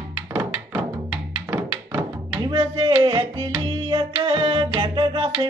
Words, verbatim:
නිවසේ ඇතිලියක ගැට ගසෙන්